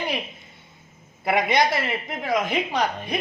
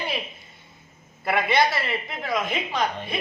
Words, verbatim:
Kerakyatan ni Pipino hikmat.